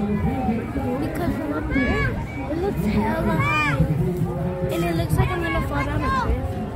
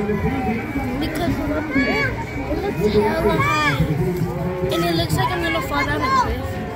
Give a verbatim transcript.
Because look, it looks hella high. And it looks like I'm gonna fall down a cliff.